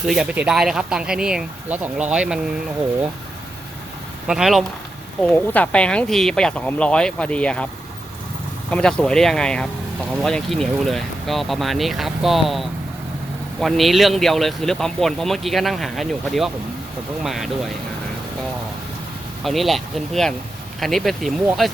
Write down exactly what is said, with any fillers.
คืออย่าไปเสียดายเลยครับตังค์แค่นี้เองแล้วสองร้อยมันโอ้โหมันทำให้เราโอ้โหอุตส่าห์แปลงทั้งทีประหยัดสองร้อยพอดีครับก็มันจะสวยได้ยังไงครับสองร้อยยังขี้เหนียวอยู่เลยก็ประมาณนี้ครับก็วันนี้เรื่องเดียวเลยคือเรื่องปั๊มบนเพราะเมื่อกี้ก็นั่งหากันอยู่พอดีว่าผมผมเพิ่งมาด้วยนะฮะก็เอานี้แหละเพื่อนๆคันนี้เป็นสีม่วงเอ้ย